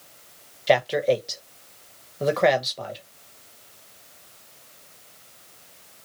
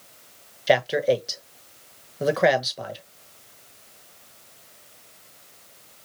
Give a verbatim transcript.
Chapter eight. The Crab Spider.